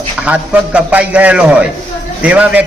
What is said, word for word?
હાથ પગ કપાઈ ગયેલો હોય તેવા વ્યક્તિ